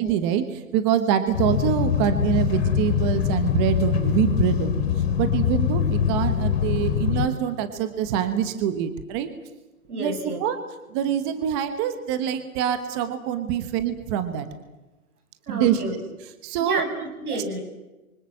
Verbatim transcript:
right? Because that is also cut in a vegetables and bread only, wheat bread only. But even though we can't, uh, the in-laws don't accept the sandwich to eat, right? Like Yes, yes. because the reason behind this, they're like their stomach won't be filled from that dish. Okay. So Yeah, totally agree.